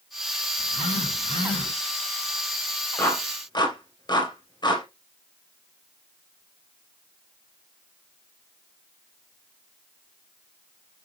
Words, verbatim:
(no speech)